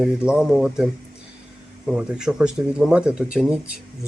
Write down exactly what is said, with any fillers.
відламувати. От, якщо хочете відламати, то тягніть в